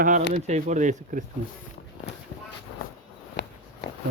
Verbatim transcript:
ఆరాధన చేయకూడదు యేసుక్రీస్తుని.